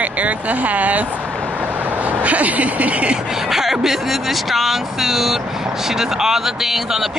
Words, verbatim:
Erica has her business is strong suit. She does all the things on the